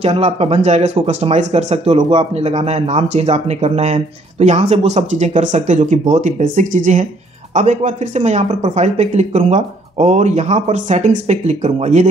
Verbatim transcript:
Channel आपका बन जाएगा। इसको कस्टमाइज कर सकते हो, लोगो आपने लगाना है, नाम चेंज आपने करना है, तो यहाँ से वो सब चीज़ें कर सकते हो जो कि बहुत ही बेसिक चीज़ें हैं। अब एक बार फिर से मैं यहाँ पर प्रोफाइल पे क्लिक करूँगा और यहाँ पर सेटिंग्स पे क्लिक करूँगा। ये